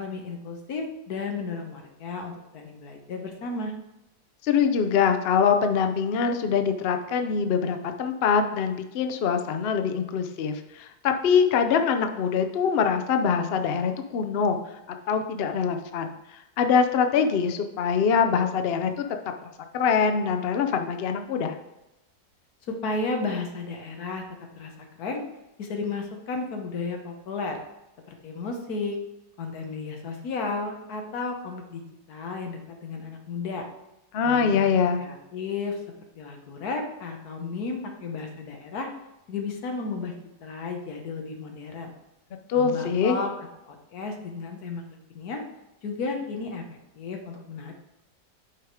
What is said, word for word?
lebih inklusif dan mendorong warga untuk berani belajar bersama. Seru juga kalau pendampingan sudah diterapkan di beberapa tempat dan bikin suasana lebih inklusif. Tapi kadang anak muda itu merasa bahasa daerah itu kuno atau tidak relevan. Ada strategi supaya bahasa daerah itu tetap terasa keren dan relevan bagi anak muda. Supaya bahasa daerah tetap terasa keren, bisa dimasukkan ke budaya populer seperti musik, konten media sosial, atau komik digital yang dekat dengan anak muda. Ah, iya Konten ya. kreatif seperti lagu rap atau meme pakai bahasa daerah juga bisa mengubah citra jadi lebih modern. Betul Lomba sih. vlog atau podcast dengan tema kekinian juga kini efektif untuk menarik